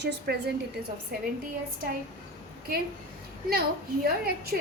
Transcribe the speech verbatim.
which is present, it is of seventy S type. Okay, now here actually